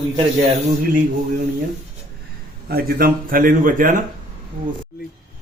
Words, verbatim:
ਵੀ ਕਰ ਗੈਸ ਨੂੰ ਵੀ ਲੀਕ ਹੋ ਗਈ ਹੋਣੀ ਹੈ। ਜਿੱਦਾਂ ਥੱਲੇ ਨੂੰ ਵੱਜਿਆ ਨਾ ਉਸ ਲਈ